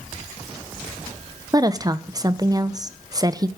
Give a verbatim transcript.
Let us talk of something else, said he.